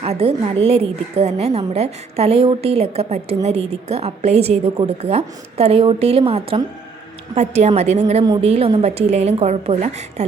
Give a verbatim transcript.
അത് നല്ല രീതിക്ക് തന്നെ നമ്മുടെ തലയോട്ടിയിലൊക്കെ പറ്റുന്ന രീതിക്ക് അപ്ലൈ ചെയ്ത് കൊടുക്കുക. തലയോട്ടിയിൽ മാത്രം പറ്റിയാൽ മതി, നിങ്ങളുടെ മുടിയിലൊന്നും പറ്റിയില്ലെങ്കിലും കുഴപ്പമില്ല.